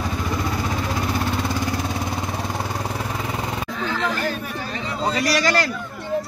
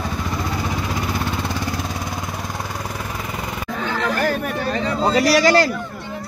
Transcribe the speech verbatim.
Oke, lihat kalian.